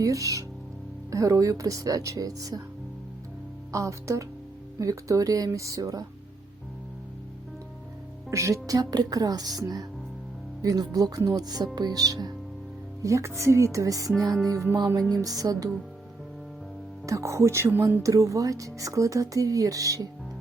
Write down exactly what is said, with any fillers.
Вірш герою присвячується. Автор Вікторія Місюра. Життя прекрасне, він в блокнот запише, як цвіт весняний в маминім саду. Так хочу мандрувати, складати вірші